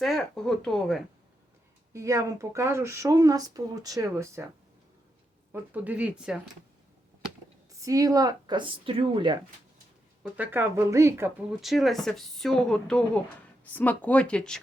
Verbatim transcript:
Все готове. І я вам покажу, що в нас вийшло. От подивіться, ціла кастрюля. От така велика, вийшла всього того смакотячка.